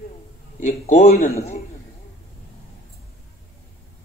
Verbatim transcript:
એ કોઈને નથી.